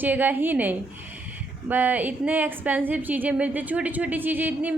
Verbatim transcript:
ही नहीं। इतने एक्सपेंसिव चीज़ें मिलती, छोटी छोटी चीज़ें इतनी